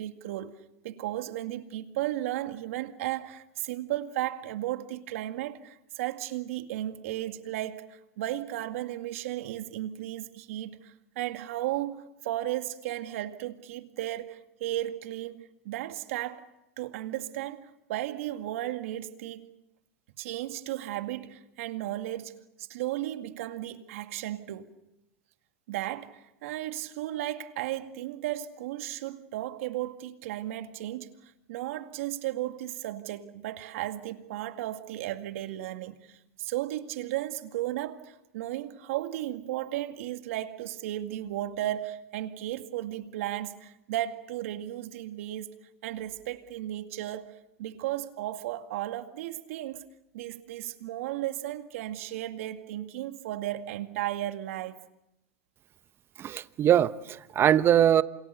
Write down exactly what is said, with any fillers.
big role because when the people learn even a simple fact about the climate such in the young age like why carbon emission is increased heat and how forests can help to keep their air clean that start to understand why the world needs the change to habit and knowledge slowly become the action too that uh, it's true like I think that schools should talk about the climate change not just about the subject but as the part of the everyday learning so the children's grown up knowing how the important is like to save the water and care for the plants that to reduce the waste and respect the nature because of all of these things this this small lesson can share their thinking for their entire life. Yeah, and the